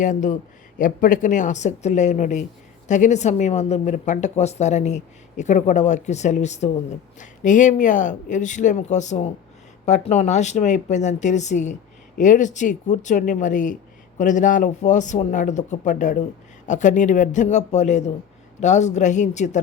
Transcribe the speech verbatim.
అందు ఎప్పటికీ ఆసక్తులు లేనుడి, తగిన సమయం అందు మీరు పంట కోస్తారని ఇక్కడ కూడా వాక్యం సెలవిస్తూ ఉంది. నెహెమ్యా యెరూషలేము కోసం పట్టణం నాశనం అయిపోయిందని తెలిసి ఏడ్చి కూర్చొని మరి కొన్ని దినాలు ఉపవాసం ఉన్నాడు, దుఃఖపడ్డాడు. ఆ కన్నీరు వ్యర్థంగా పోలేదు. రాజు గ్రహించి